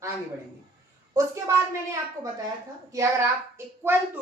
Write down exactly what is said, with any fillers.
आगे बढ़ेंगे। उसके बाद मैंने आपको बताया था कि अगर आप इक्वल टू